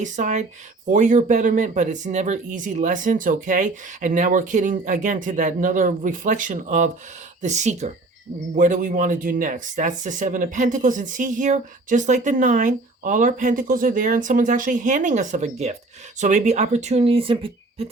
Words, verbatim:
side for your betterment, but it's never easy lessons, okay? And now we're getting again to that another reflection of the seeker. What do we want to do next? That's the Seven of Pentacles. And see here, just like the nine, all our pentacles are there, and someone's actually handing us of a gift. So maybe opportunities and